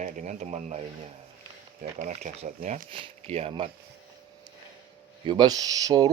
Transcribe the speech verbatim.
dengan teman lainnya ya, karena dahsyatnya kiamat. Yubassoru